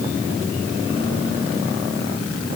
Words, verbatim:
(no speech)